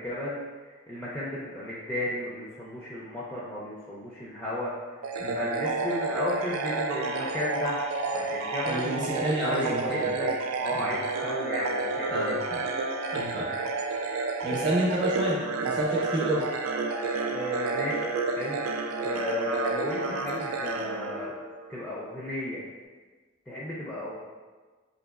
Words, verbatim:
الجبل، المكان ده بيبقى متداري، ما بيوصلوش المطر، ما بيوصلوش الهواء، يبقى الريسبيرز اوتفيت بين المكان ده الجبل الثاني او اه عايز تسألني يعني كده. اسألني انت بقى شوية، اسألتك كتير قوي. ماشي، لو انت حابب تبقى أغنية تحب تبقى